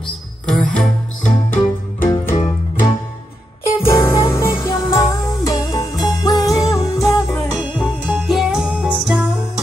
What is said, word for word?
Perhaps if you can make your mind up, we'll never get started.